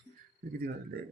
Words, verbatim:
Begitu